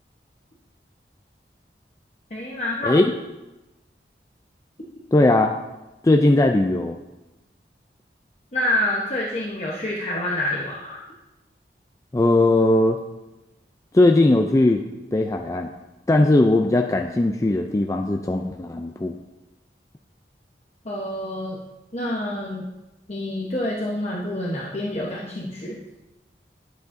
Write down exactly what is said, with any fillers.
诶，蛮好。诶，对啊，最近在旅游。那最近有去台湾哪里玩吗？呃，最近有去北海岸，但是我比较感兴趣的地方是中南部。呃，那你对中南部的哪边比较感兴趣？